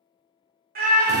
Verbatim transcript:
(no speech)